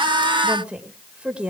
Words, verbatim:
One thing, forgive.